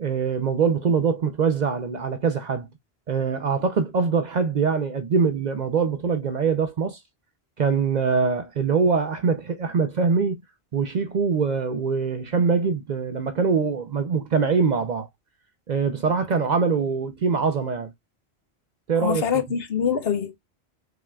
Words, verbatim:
آآ موضوع البطولة دوّة متوزّع على ال على كذا حد. آآ أعتقد أفضل حد يعني قدّم ال موضوع البطولة الجماعية ده في مصر كان آه، اللي هو أحمد ح أحمد فهمي وشيكو و وهشام ماجد آه، لمّا كانوا م مجتمعين مع بعض. آآ بصراحة كانوا عملوا team عظمة يعني. أنت إيه هما رأيك فعلا فيهم؟ كانوا حلوين قوي.